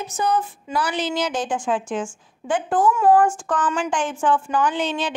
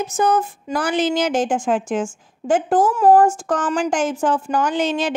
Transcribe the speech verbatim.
Types of nonlinear data structures. The two most common types of nonlinear